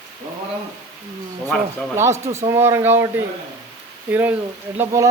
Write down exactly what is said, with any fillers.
last సోమవారం కాబట్టి ఈరోజు ఎడ్ల పొలాలు